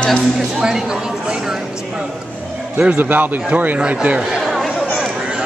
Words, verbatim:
Jessica's wedding a week later, it was broke. There's the valedictorian right there.